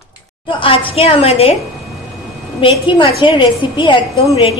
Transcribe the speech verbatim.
তো আজকে আমাদের মেথি মাছের রেসিপি একদম রেডি।